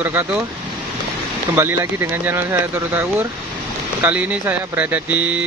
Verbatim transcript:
Wabarakatuh. Kembali lagi dengan channel saya Toro Tower. Kali ini saya berada di